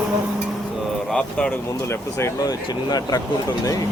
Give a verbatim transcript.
So రాప్తాడుకు ముందు left సైడ్లో చిన్న ట్రక్ ఉంటుంది.